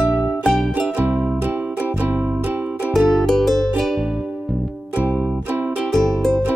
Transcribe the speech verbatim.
(no speech)